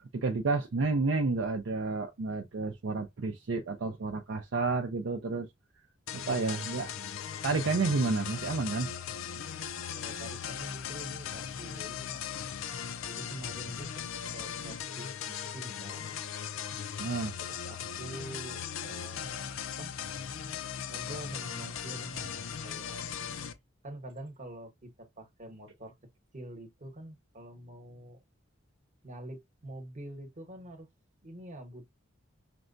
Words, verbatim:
ketika digas neng neng nggak ada nggak ada suara berisik atau suara kasar gitu. Terus apa ya ya tarikannya gimana, masih aman kan? Nah, kan kadang kalau kita pakai motor kecil itu kan kalau mau nyalip mobil itu kan harus ini ya, but